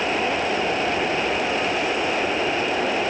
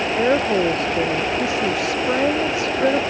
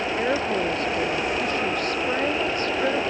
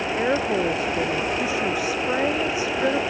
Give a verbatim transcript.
Careful with the, if you spray it, spray it